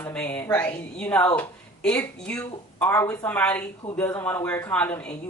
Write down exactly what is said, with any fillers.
the man. Right. You know, if you are with somebody who doesn't want to wear a condom and you